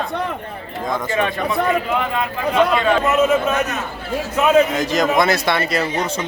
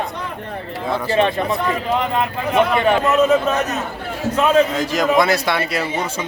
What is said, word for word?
जी अफगानिस्तान के अंगूर